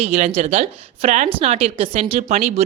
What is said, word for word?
இளைஞர்கள் பிரான்ஸ் நாட்டிற்கு சென்று பணிபுரி